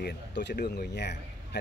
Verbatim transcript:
Tôi sẽ đưa người nhà